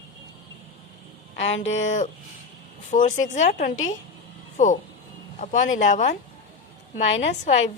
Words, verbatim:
and uh, four six are twenty-four upon eleven minus five